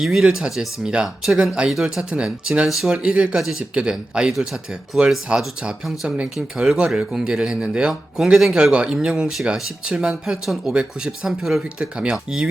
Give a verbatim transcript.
이 위를 차지했습니다. 최근 아이돌 차트는 지난 시월 일일까지 집계된 아이돌 차트 구월 사주차 평점 랭킹 결과를 공개를 했는데요. 공개된 결과 임영웅씨가 십칠만 팔천오백구십삼 표를 획득하며 이 위